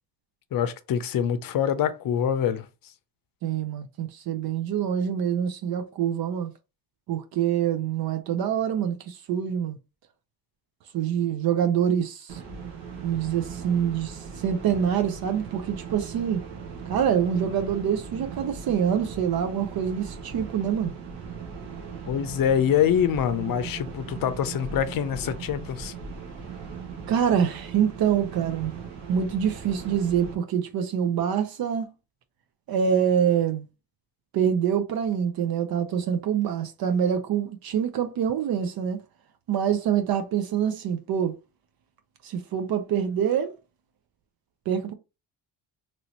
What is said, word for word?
Eu acho que tem que ser muito fora da curva, velho. Tem, mano. Tem que ser bem de longe mesmo, assim, da curva, mano. Porque não é toda hora, mano, que surge, mano. Surge jogadores, vamos dizer assim, de centenários, sabe? Porque, tipo assim, cara, um jogador desse surge a cada cem anos, sei lá, alguma coisa desse tipo, né, mano? Pois é, e aí, mano? Mas, tipo, tu tá torcendo pra quem nessa Champions? Cara, então, cara, muito difícil dizer, porque, tipo assim, o Barça é, perdeu pra Inter, né? Eu tava torcendo pro Barça, tá? Melhor que o time campeão vença, né? Mas eu também tava pensando assim, pô, se for pra perder, perca